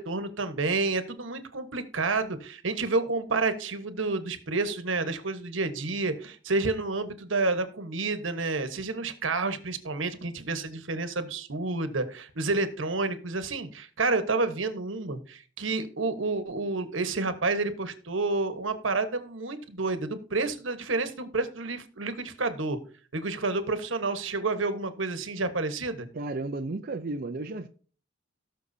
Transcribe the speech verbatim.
retorno também, é tudo muito complicado. A gente vê o comparativo do dos preços, né, das coisas do dia a dia, seja no âmbito da da comida, né, seja nos carros principalmente, que a gente vê essa diferença absurda, nos eletrônicos, assim, cara, eu estava vendo uma que o o o esse rapaz ele postou uma parada muito doida, do preço da diferença do preço do lif liquidificador, liquidificador profissional. Você chegou a ver alguma coisa assim já parecida? Caramba, nunca vi, mano. Eu já